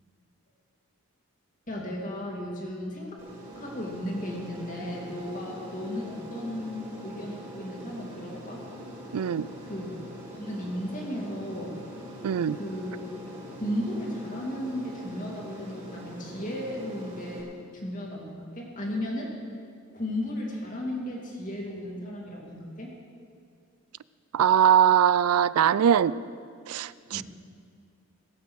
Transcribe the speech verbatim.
야, 내가 요즘 생각하고 있는 게 있는데, 너가, 너는 어떤 의견을 갖고 있는지 한번 들어봐. 응, 그, 너는 인생에서 응. 그, 공부를 잘하는 게 중요하다고 생각해? 아니면 지혜로운 게 중요하다고 생각해? 아니면은 공부를 잘하는 게 지혜로운 사람이라고 생각해? 아, 나는 응.